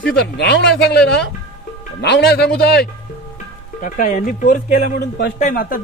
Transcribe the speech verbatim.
तिथं नाव नाही सांगलंय ना, नाव नाही सांगू जाय काका. यांनी कोर्स केला म्हणून फर्स्ट टाइम आता